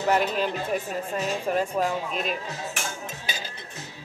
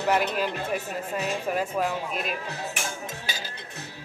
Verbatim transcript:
Everybody here be tasting the same, so that's why I don't get it.